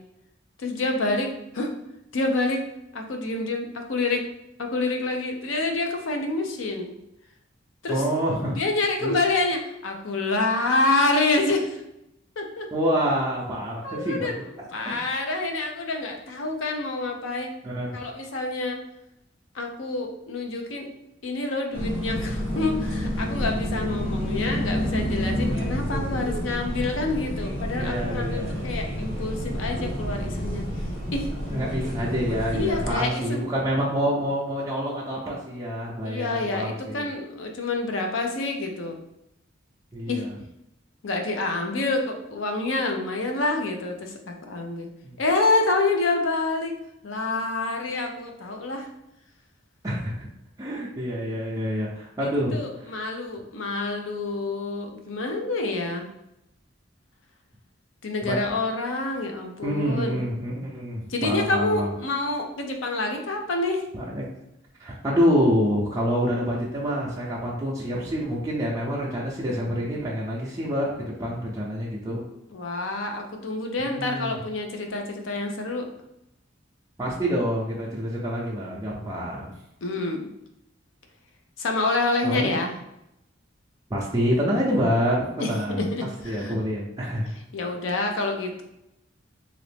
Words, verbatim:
Terus dia balik, hah? Dia balik, aku diem-diem, aku lirik, aku lirik lagi. Ternyata dia ke vending machine. Terus oh, dia nyari kembaliannya, aku lari aja. Wah, parah sih. Parah ini, aku udah nggak tahu kan mau ngapain. Uh. Kalau misalnya aku nunjukin ini loh duitnya kamu, aku nggak bisa ngomongnya, nggak bisa jelasin kenapa aku harus ngambil kan gitu. Padahal aku ngambil tuh kayak impulsif aja keluar isinya. Ih, nggak iseng aja ya. Iya, kayak iseng. Bukan memang mau mau mau nyolong atau apa sih ya. Iya ya, itu sih. Kan cuman berapa sih gitu. Iya. Ih, nggak diambil uangnya, lumayan lah gitu. Terus aku ambil. Eh, taunya dia balik, lari aku tau lah. Iya iya iya iya. Aduh. Itu malu malu gimana ya? Di negara Mas. Orang ya ampun. Hmm, hmm, hmm. Jadinya Mas. Kamu mau ke Jepang lagi kapan nih? Aduh, kalau udah ada budgetnya mah saya kapanpun siap sih. Mungkin ya memang rencana sih Desember ini pengen lagi sih Mbak ke Jepang rencananya gitu. Wah, aku tunggu deh ntar kalau punya cerita-cerita yang seru. Pasti dong, kita cerita-cerita lagi Mbak, gampang. Hmm. Sama oleh-olehnya oh. Ya? Pasti, tenang aja Mbak, tenang. Pasti aku lihat. Ya udah kalau gitu.